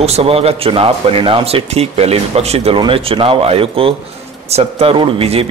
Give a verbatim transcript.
लोकसभा का चुनाव परिणाम से ठीक पहले विपक्षी दलों ने चुनाव आयोग को सत्तारूढ़ बीजेपी